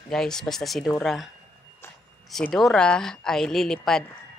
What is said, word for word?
Guys, basta si Dora. Si Dora ay lilipad.